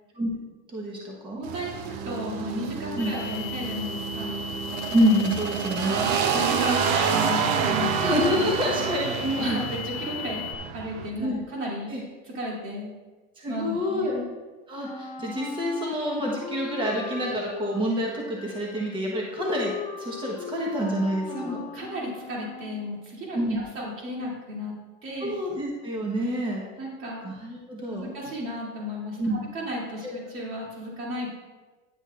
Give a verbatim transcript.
うん、どうでしたか？交代すると、ま、にじかんぐらいはやりたいじゃないですか。うんうん、そうですよね。それがそう確かに。今だってじゅっキロぐらい歩いて、もうかなりえ、え、疲れて、すあのごい。あ、じゃ、実際その、ま、じゅっキロぐらい歩きながらこう問題を解くってされてみて、やっぱりかなりそしたら疲れたんじゃないですか？そう、かなり疲れて、もう次の日うん。朝起きれなくなってそうですよね。なんか、なるほど。難しいなって思いました。うん。歩かないと集中は続かない